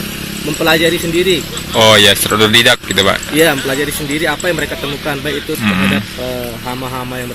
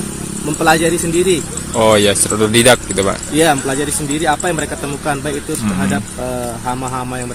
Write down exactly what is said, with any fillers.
mempelajari sendiri. Oh ya, secara otodidak gitu Pak. Iya, mempelajari sendiri apa yang mereka temukan, baik itu terhadap hama-hama hmm. uh, yang